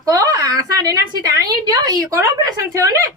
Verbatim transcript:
કો આસાડેના સીધા અહીં જો ઈ કોનો ઓપરેશન થયો ને